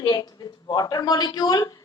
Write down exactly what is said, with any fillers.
react with water molecule